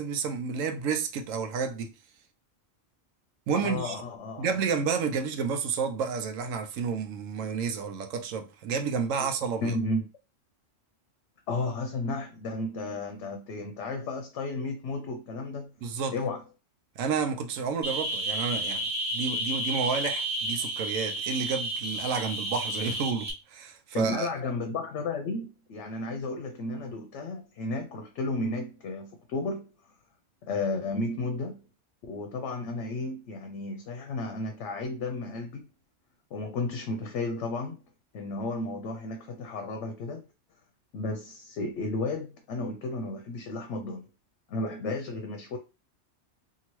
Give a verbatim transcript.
بيسم- اللي هي بريسكت او الحاجات دي. المهم ان اه اه اه. جاب لي جنبها، ما جابليش جنبها صوصات بقى زي اللي احنا عارفينه، مايونيز ولا كاتشب، جاب لي جنبها عسل ابيض. م-م. اه حسن نحل ده، انت انت انت, انت عارف بقى ستايل ميت موت والكلام ده. بالظبط. اوعى. انا ما كنتش عمري جربتها يعني، انا يعني دي دي دي موالح، دي سكريات، ايه اللي جاب القلعه جنب البحر زي ما بيقولوا. ف القلعة جنب البحر بقى دي، يعني انا عايز اقول لك ان انا دقتها هناك، رحت لهم هناك في اكتوبر، آه ميت موت ده. وطبعا انا ايه يعني، صحيح انا انا كعيد دم قلبي، وما كنتش متخيل طبعا ان هو الموضوع هناك فاتح على الرابع كده. بس الواد انا قلت له انا ما بحبش اللحمه الضاني، انا ما بحبهاش غير مشويه